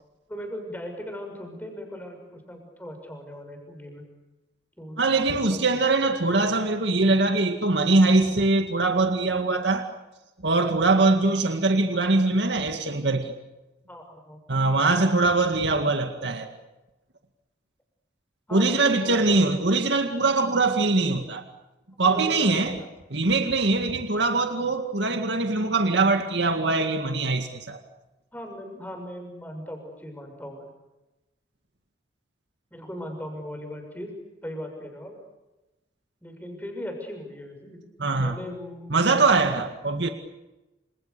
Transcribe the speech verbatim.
तो मेरे को डायरेक्टर का नाम सुनते ही मेरे को लगा कि कुछ ना कुछ तो अच्छा होने वाला है इस मूवी में। तो हाँ लेकिन उसके अंदर है ना थोड़ा सा मेरे को ये लगा कि एक तो मनी हाइस्ट से थोड़ा बहुत लिया हुआ था, और थोड़ा बहुत जो शंकर की पुरानी फिल्म है ना, एस शंकर की, हाँ हाँ हाँ हाँ वहां से थोड़ा बहुत लिया हुआ लगता है। हाँ ओरिजिनल मतलब पिक्चर नहीं होती, ओरिजिनल पूरा का पूरा फील नहीं होता, कॉपी नहीं है, रीमेक नहीं है, लेकिन थोड़ा बहुत वो पुरानी पुरानी फिल्मों का मिलावट किया हुआ है ये मनी हाइस्ट के साथ। हाँ मैं हाँ मैं मानता हूँ, वो चीज़ मानता हूँ मैं, बिल्कुल मानता हूँ मैं, वो वाली बात चीज़ सही बात कह रहे हो आप। लेकिन फिर भी अच्छी मूवी है वैसे। हाँ हाँ, मैंने वो मजा तो आया था ऑब्वियस।